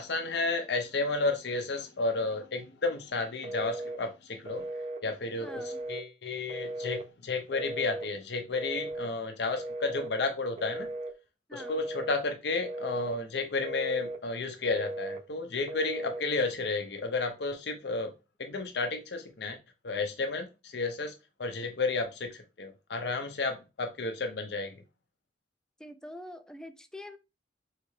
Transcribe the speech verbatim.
आसान है H T M L और सी एस एस और एकदम सादी जावास्क्रिप्ट आप सीख लो या फिर हाँ। उसकी जे जेक्वेरी भी आती है। जेक्वेरी जावास्क्रिप्ट का जो बड़ा कोड होता है ना हाँ। उसको छोटा करके जेक्वेरी में यूज किया जाता है, तो जेक्वेरी आपके लिए अच्छी रहेगी। अगर आपको सिर्फ अ, एकदम स्टार्टिंग से सीखना है तो H T M L C S S और जेक्वेरी आप सीख सकते हो, आराम से आप आपकी वेबसाइट बन जाएगी। जी, तो एच टी एम